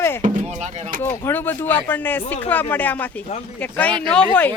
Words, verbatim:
તો ઘણું બધું આપણને શીખવા મળે આમાંથી કે કઈ ન હોય